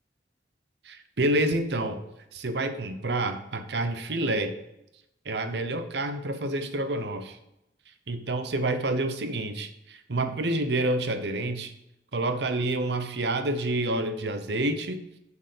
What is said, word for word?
Beleza, então. Você vai comprar a carne filé. É a melhor carne para fazer estrogonofe. Então você vai fazer o seguinte: uma frigideira antiaderente, coloca ali uma fiada de óleo de azeite